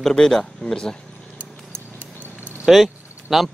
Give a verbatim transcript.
Berbeda pemirsa. Hei, nampak